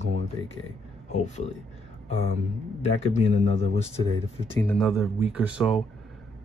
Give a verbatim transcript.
go on vacay, hopefully. Um, that could be in another, what's today, the fifteenth, another week or so.